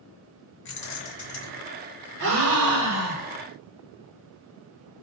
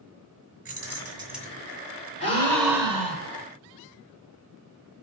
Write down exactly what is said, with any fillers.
(no speech)